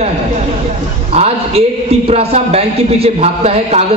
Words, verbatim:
आज एक पिपरासा बैंक के पीछे भागता है कागज